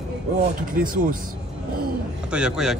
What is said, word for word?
Oh, toutes les sauces. Attends, il y a quoi? Il y a